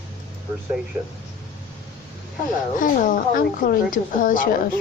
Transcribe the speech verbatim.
Hello, I'm calling to purchase a